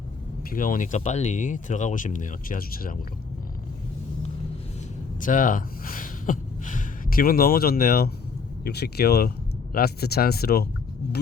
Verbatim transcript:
비가 오니까 빨리 들어가고 싶네요. 지하주차장으로. 자 기분 너무 좋네요. 육십 개월 라스트 찬스로